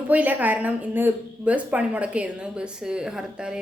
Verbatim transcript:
പോയില്ല, കാരണം ഇന്ന് ബസ് പണിമുടക്കായിരുന്നു, ബസ് ഹർത്താൽ